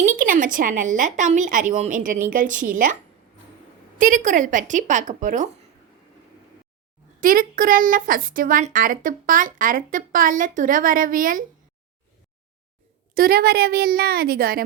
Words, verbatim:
இன்னைக்கு நம்ம சேனல்ல தமிழ் அறிவோம் என்ற நிகழ்ச்சியில திருக்குறள் பற்றி பார்க்க போறோம். திருக்குறள்ல ஃபர்ஸ்ட் ஒன் அறத்துப்பால். அறத்துப்பால்ல துறவரவியல். துறவரவியல்னா அதிகாரம்